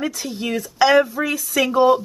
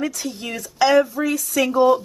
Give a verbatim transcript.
to use every single